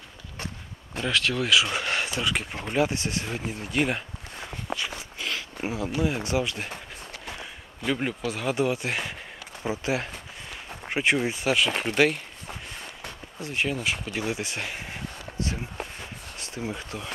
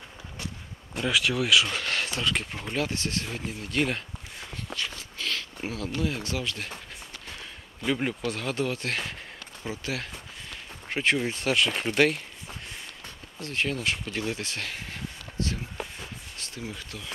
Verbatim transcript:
Нарешті вийшов трошки прогулятися, сьогодні неділя. Ну, як завжди, люблю позгадувати про те, що чув від старших людей. Звичайно, що поділитися цим з тими, хто